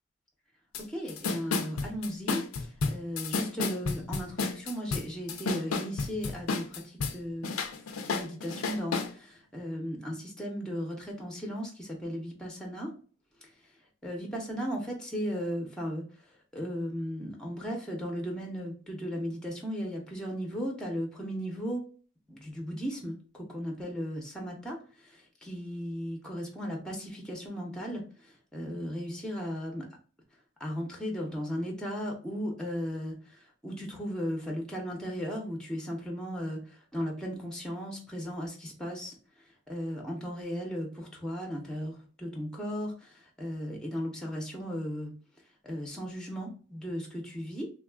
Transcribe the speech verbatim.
Ok, eh bien, euh, allons-y. Euh, juste euh, en introduction, moi j'ai j'ai été euh, initiée à des pratiques de, de méditation dans euh, un système de retraite en silence qui s'appelle Vipassana. Euh, Vipassana, en fait, c'est, euh, enfin, euh, euh, en bref, dans le domaine de, de la méditation, il y a, il y a plusieurs niveaux. Tu as le premier niveau du, du bouddhisme, qu'on qu'on appelle euh, samatha, qui correspond à la pacification mentale, euh, réussir à, à rentrer dans, dans un état où, euh, où tu trouves euh, 'fin, le calme intérieur, où tu es simplement euh, dans la pleine conscience, présent à ce qui se passe euh, en temps réel euh, pour toi, à l'intérieur de ton corps, euh, et dans l'observation euh, euh, sans jugement de ce que tu vis.